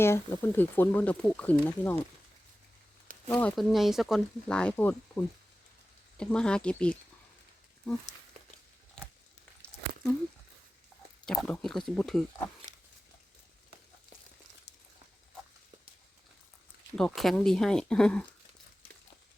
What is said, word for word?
แล้วเพิ่นถือฝนบนตะพุขึ้นนะพี่น้องรอให้เพิ่นไงสักก่อนหลายโพดพุ่นจะมาหาเก็บอีกจับดอกเห็ดก็สิบุถือดอกแข็งดีให้